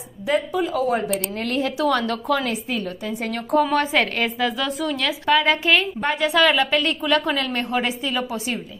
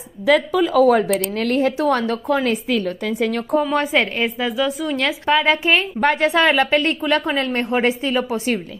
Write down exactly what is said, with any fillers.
Deadpool o Wolverine, elige tu bando con estilo. Te enseño cómo hacer estas dos uñas para que vayas a ver la película con el mejor estilo posible.